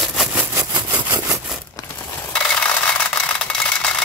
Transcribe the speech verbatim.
(no speech)